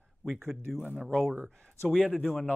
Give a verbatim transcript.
we could do in the rotor. So we had to do another